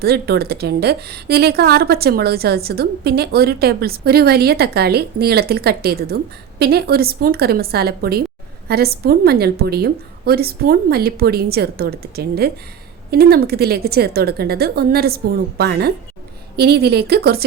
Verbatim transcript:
ഇട്ട് കൊടുത്തിട്ടുണ്ട്. ഇതിലേക്ക് ആറ് പച്ചമുളക് ചതച്ചതും പിന്നെ ഒരു ടേബിൾ സ്പൂൺ ഒരു വലിയ തക്കാളി നീളത്തിൽ കട്ട് ചെയ്തതും പിന്നെ ഒരു സ്പൂൺ കറി മസാലപ്പൊടിയും അര സ്പൂൺ മഞ്ഞൾപ്പൊടിയും ഒരു സ്പൂൺ മല്ലിപ്പൊടിയും ചേർത്ത് കൊടുത്തിട്ടുണ്ട്. ഇനി നമുക്കിതിലേക്ക് ചേർത്ത് കൊടുക്കേണ്ടത് ഒന്നര സ്പൂൺ ഉപ്പാണ്. ഇനി ഇതിലേക്ക് കുറച്ച്